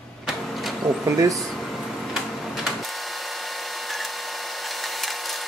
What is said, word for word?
Open this.